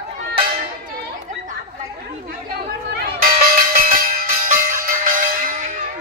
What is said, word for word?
(no speech)